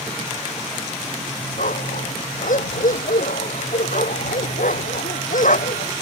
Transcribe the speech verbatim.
(no speech)